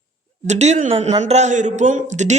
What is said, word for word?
திடீர்னு நன்றாக இருப்போம். திடீர்